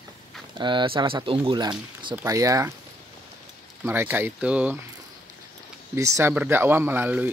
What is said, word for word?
uh, salah satu unggulan supaya mereka itu bisa berdakwah melalui